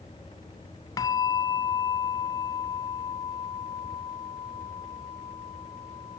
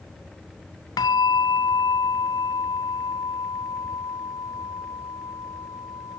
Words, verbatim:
(no speech)